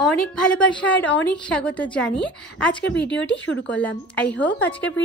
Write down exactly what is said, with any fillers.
অনেক ভালোবাসা আর অনেক স্বাগত জানিয়ে আজকের ভিডিওটি শুরু করলাম। আই হোপ আজকের